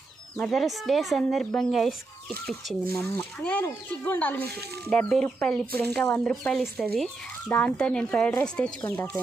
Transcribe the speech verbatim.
Mothers day సందర్భంగా ice ఇప్పించింది మా అమ్మ. నేను సిగ్గుండాలి మీకు. డెబ్బై రూపాయలు ఇప్పుడు ఇంకా వంద రూపాయలు ఇస్తుంది. దాంతో నేను ఫ్రైడ్ రైస్ తెచ్చుకుంటా ఫ్రెండ్స్.